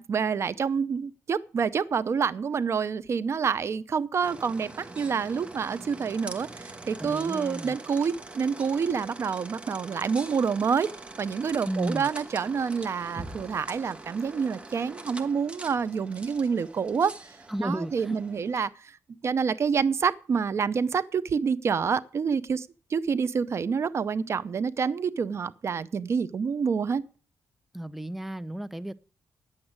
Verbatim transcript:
về lại trong chất về chất vào tủ lạnh của mình rồi thì nó lại không có còn đẹp mắt như là lúc mà ở siêu thị nữa. Thì cứ đến cuối đến cuối là bắt đầu bắt đầu lại muốn mua đồ mới, và những cái đồ cũ Ừm. đó nó trở nên là thừa thãi, là cảm giác như là chán, hông có muốn, ơ, dùng những cái nguyên liệu cũ á. Đó, thì mình nghĩ là cho nên là cái danh sách mà làm danh sách trước khi đi chợ á, trước khi khiêu s trước khi đi siêu thị nó rất là quan trọng để nó tránh cái trường hợp là nhìn cái gì cũng muốn mua hết. Hợp lý nha, đúng là cái việc